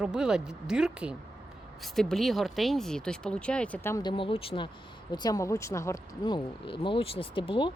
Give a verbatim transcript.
Робила дирки в стеблі гортензії, тобто, виходить, там, де молочна, оця молочна, ну, молочне стебло,